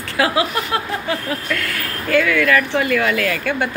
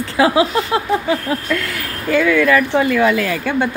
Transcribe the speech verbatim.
ये भी विराट कोहली वाले हैं क्या? बता।